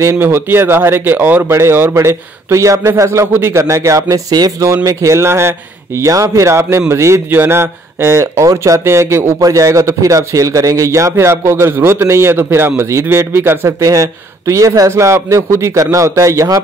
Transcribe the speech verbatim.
Zone में होती है, जाहिर है कि और बड़े और बड़े, तो ये आपने फैसला खुद ही करना है कि आपने सेफ जोन में खेलना है या फिर आपने मजीद जो है ना और चाहते हैं कि ऊपर जाएगा तो फिर आप सेल करेंगे, या फिर आपको अगर ज़रूरत नहीं है तो फिर आप मजीद वेट भी कर सकते हैं। तो ये फैसला आपने खुद ही करना होता है। यहाँ